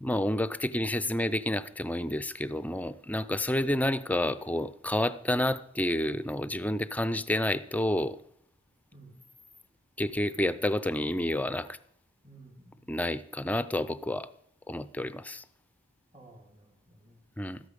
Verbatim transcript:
まあ音楽的に説明できなくてもいいんですけども、なんかそれで何かこう変わったなっていうのを自分で感じてないと、結局やったことに意味はなく、ないかなとは僕は思っております。ああ、なるほどね。うん。